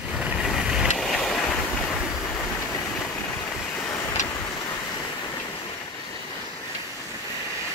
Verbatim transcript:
(no speech)